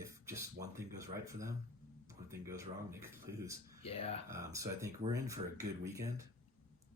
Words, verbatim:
if just one thing goes right for them, one thing goes wrong, they could lose. Yeah. Um, so I think we're in for a good weekend.